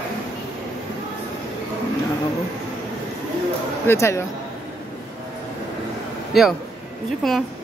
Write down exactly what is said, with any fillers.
No. Little tighter. Yo, would you come on?